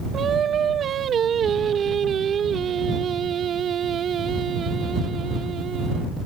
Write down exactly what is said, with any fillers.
(no speech)